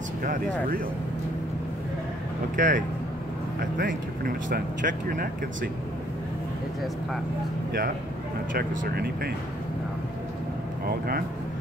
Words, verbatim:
God, he's real. Okay, I think you're pretty much done. Check your neck and see. It just popped. Yeah? Now check, is there any pain? No. All gone?